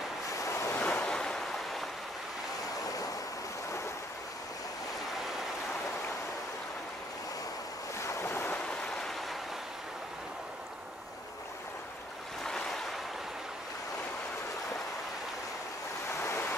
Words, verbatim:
(no speech)